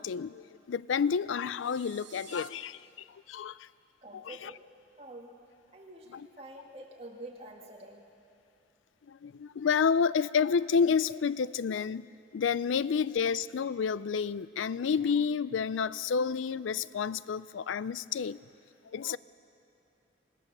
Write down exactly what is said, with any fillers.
thing, depending on how you look at it. Oh, how? I usually find it a bit unsettling. Well, if everything is predetermined, then maybe there's no real blame, and maybe we're not solely responsible for our mistake. It's